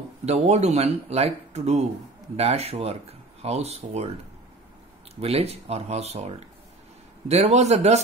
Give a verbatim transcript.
The old woman liked to do dash work, household, village or household. There was a dust